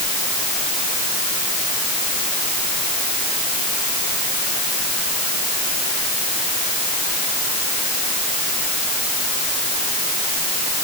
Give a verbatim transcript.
(no speech)